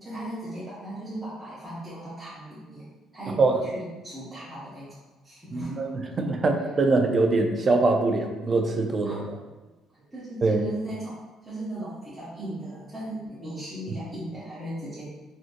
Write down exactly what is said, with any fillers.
就他就直接把他就是把白饭丢到汤里面，他也不会哦，去煮它的那种。嗯那那真的有点消化不良，如果吃多的话。对对对，就对，是那种就是那种比较硬的，算是米心比较硬的，他就会直接